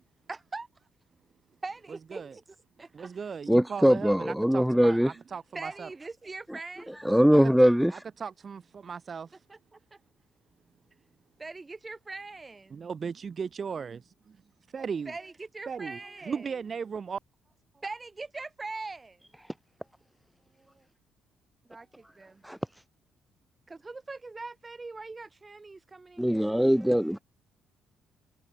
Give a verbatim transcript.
Petty. What's good? What's good? You What you call talking him, and I about? I can don't know talk who to my. that is. I can talk for myself. Petty, this your friend? I don't know who that is. I can talk to for myself. Fetty, get your friend. No, bitch, you get yours. Fetty. Fetty, get your Fetty, friend. You be in their room all. Fetty, get your friend. No, I kicked them. Cause who the fuck is that, Fetty? Why you got trannies coming in? Nigga, I ain't got.